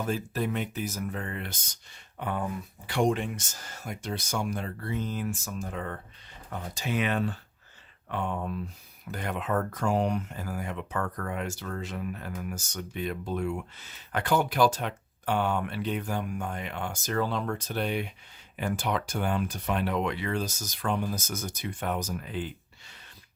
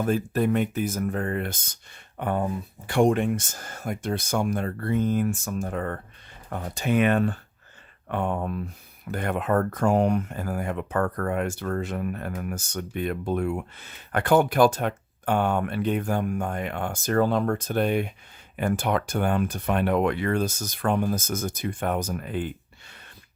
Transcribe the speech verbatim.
They, they make these in various um, coatings. Like there's some that are green, some that are uh, tan. Um, they have a hard chrome, and then they have a parkerized version, and then this would be a blue. I called Kel-Tec um, and gave them my uh, serial number today and talked to them to find out what year this is from, and this is a two thousand eight.